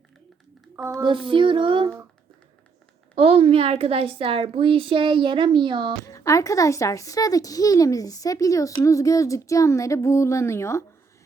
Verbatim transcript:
Olmuyor. Basıyorum. Olmuyor arkadaşlar. Bu işe yaramıyor. Arkadaşlar sıradaki hilemiz ise biliyorsunuz gözlük camları buğulanıyor.